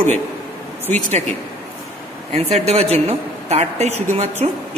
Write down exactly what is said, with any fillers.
করবে সুইচটাকে অ্যান্সার দেওয়ার জন্য তারটাই শুধুমাত্র